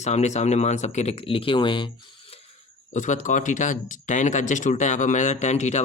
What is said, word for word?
सामने सामने मान सबके लिखे हुए हैं। उसके बाद कॉट थीटा, टेन का जस्ट उल्टा यहाँ पर मैंने टेन थीटा